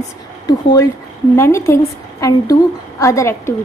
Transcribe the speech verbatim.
to hold many things and do other activities.